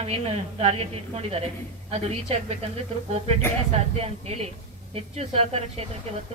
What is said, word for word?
ಏನು ಟಾರ್ಗೆಟ್ ಇಟ್ಕೊಂಡಿದ್ದಾರೆ ಅದು ರೀಚ್ ಆಗಬೇಕಂದ್ರೆ ಥ್ರೂ ಕೋಆಪರೇಟಿವ್ ಸಾಧ್ಯ ಅಂತ ಹೇಳಿ ಹೆಚ್ಚು ಸಹಕಾರ ಕ್ಷೇತ್ರಕ್ಕೆ ಒತ್ತು